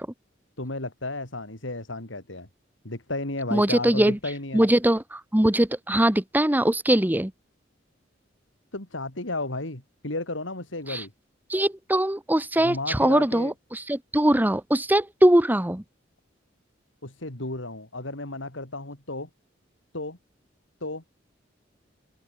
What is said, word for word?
तुम्हें लगता है एहसान, इसे एहसान कहते हैं। दिखता ही नहीं है भाई, मुझे तो चांद तो ये दिखता ही नहीं है। मुझे तो मुझे तो हाँ दिखता है ना उसके लिए। तुम चाहती क्या हो भाई, क्लियर करो ना मुझसे एक बारी। कि तुम उसे दिमाग छोड़ चला दो, के। उससे दूर रहो, उससे दूर रहो। उससे दूर रहूं, अगर मैं मना करता हूं तो तो तो